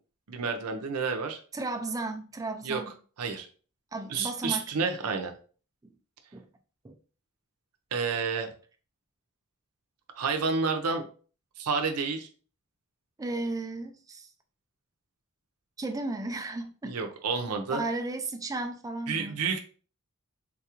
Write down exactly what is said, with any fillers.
Bir merdivende neler var? Trabzan, trabzan. Yok, hayır. A Üs basamak. üstüne aynen. Eee hayvanlardan fare değil. Eee, s kedi mi? Yok, olmadı. Fare değil, sıçan falan Büyü mı? büyük